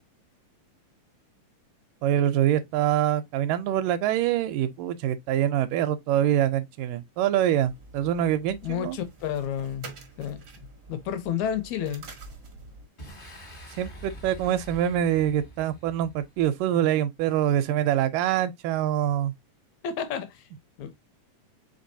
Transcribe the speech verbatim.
Hoy el otro día estaba caminando por la calle y pucha que está lleno de perros todavía acá en Chile. Toda la vida. Es uno que es bien chico. Muchos perros. Sí. Los perros fundaron Chile. Siempre está como ese meme de que están jugando un partido de fútbol y hay un perro que se mete a la cancha o...